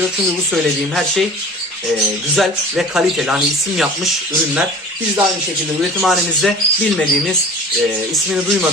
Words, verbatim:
Şimdi bu söylediğim her şey e, güzel ve kaliteli, hani isim yapmış ürünler. Biz de aynı şekilde üretimhanemizde bilmediğimiz, e, ismini duymadığımız